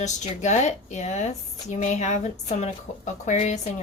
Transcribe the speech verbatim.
Just your gut, yes. You may have some Aquarius in your